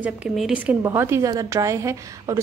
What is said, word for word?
जबकि मेरी स्किन बहुत ही ज़्यादा ड्राई है और